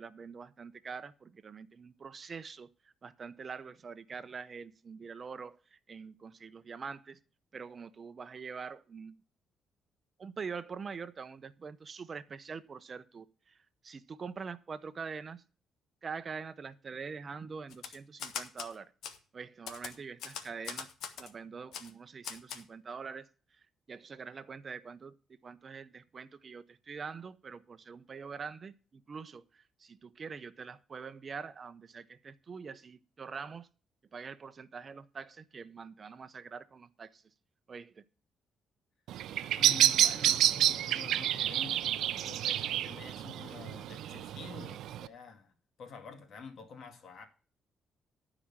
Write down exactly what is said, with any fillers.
las vendo bastante caras porque realmente es un proceso bastante largo el fabricarlas, el fundir el oro, en conseguir los diamantes, pero como tú vas a llevar un, un pedido al por mayor, te dan un descuento súper especial por ser tú. Si tú compras las cuatro cadenas, cada cadena te la estaré dejando en doscientos cincuenta dólares. ¿Oíste? Normalmente yo estas cadenas las vendo como unos seiscientos cincuenta dólares. Ya tú sacarás la cuenta de cuánto, de cuánto es el descuento que yo te estoy dando, pero por ser un pedido grande, incluso si tú quieres, yo te las puedo enviar a donde sea que estés tú y así te ahorramos que pagues el porcentaje de los taxes que te van a masacrar con los taxes. ¿Oíste? Por favor, trátame un poco más suave.